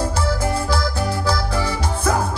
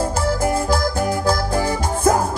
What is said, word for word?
(no speech)